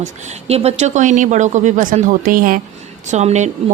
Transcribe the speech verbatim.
ये बच्चों को ही नहीं बड़ों को भी पसंद होते ही हैं। सो हमने